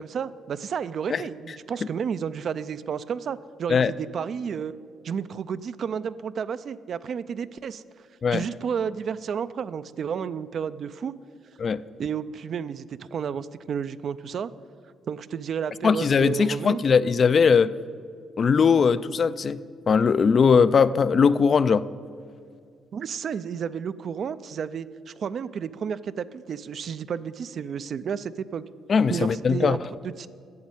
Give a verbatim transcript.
Comme ça? Bah c'est ça, il aurait fait. Je pense que même ils ont dû faire des expériences comme ça. Genre ouais. ils faisaient des paris, euh, je mets le crocodile comme un homme pour le tabasser. Et après ils mettaient des pièces. Ouais. Juste pour euh, divertir l'empereur. Donc c'était vraiment une période de fou. Ouais. Et au puis même ils étaient trop en avance technologiquement, tout ça. Donc je te dirais la Je crois qu'ils avaient, tu sais que je crois qu'ils a- ils avaient euh, l'eau, euh, tout ça, tu sais. Enfin, le- l'eau, euh, pas, pas- l'eau courante, genre. Oui, c'est ça, ils, ils avaient l'eau courante, ils avaient. Je crois même que les premières catapultes, et si je dis pas de bêtises, c'est c'est venu à cette époque. Ouais, mais Mais ça genre m'étonne c'était un pas. truc de type.